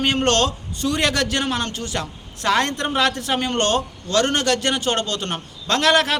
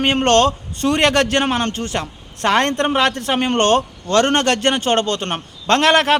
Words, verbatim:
సమయంలో సూర్య గర్జన మనం చూసాం. సాయంత్రం రాత్రి సమయంలో వరుణ గర్జన చూడబోతున్నాం. బంగాళాఖాతం